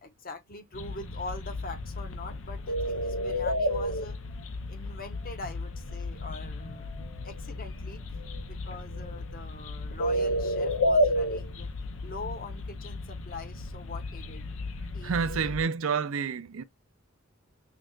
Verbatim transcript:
exactly true with all the facts or not, but the thing is, biryani was uh, invented, I would say, or accidentally, because uh, the royal chef was running low on kitchen supplies. So what he did, So he he mixed all the